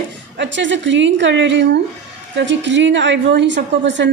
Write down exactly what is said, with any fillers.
अच्छे से क्लीन कर ले रही हूँ, क्योंकि क्लीन आईब्रो ही सबको पसंद